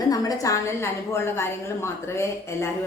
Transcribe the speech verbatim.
നമ്മുടെ ചാനലിൽ അനുഭവമുള്ള കാര്യങ്ങൾ മാത്രമേ എല്ലാവരും